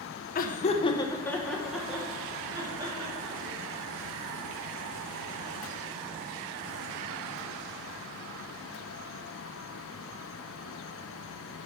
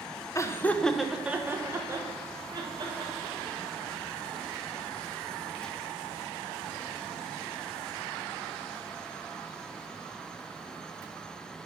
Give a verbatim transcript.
(no speech)